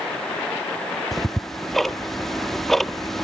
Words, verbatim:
(no speech)